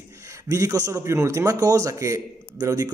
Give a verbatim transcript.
Vi dico solo più un'ultima cosa, che ve lo dico